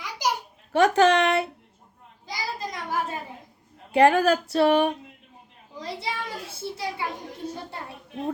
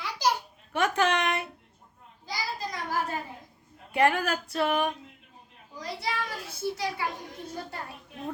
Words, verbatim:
কোথায়? কেন যাচ্ছ? ওই যে আমাদের শীতের কাপড় কিনবো তাই।